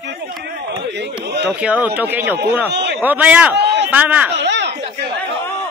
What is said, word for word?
Trâu kia trâu kia nhỏ cú nào. Ô bây giờ ba mà.